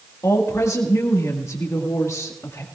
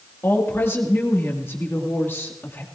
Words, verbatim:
All present knew him to be the horse of